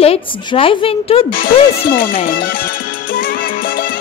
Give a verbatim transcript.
Let's dive into this moment.